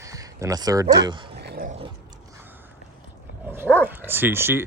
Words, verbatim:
than a third do. See, she